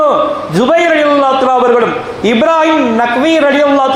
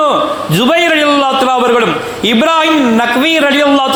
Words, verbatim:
ஜுபைர் ரலியல்லாஹு தஆலா அவர்களும் இப்ராஹிம் நக்வி ரலியல்லாஹு